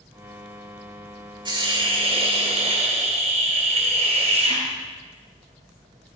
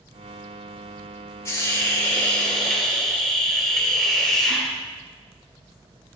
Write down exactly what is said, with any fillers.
(no speech)